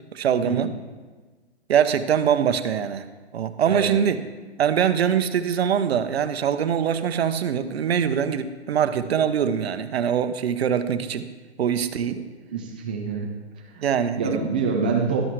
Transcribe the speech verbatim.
şalgamı. Gerçekten bambaşka yani. O. Ama evet. Şimdi yani ben canım istediği zaman da yani şalgama ulaşma şansım yok. Mecburen gidip marketten alıyorum yani. Hani o şeyi köreltmek için. O isteği. İsteği. Yani gidip Ya bilmiyorum ben de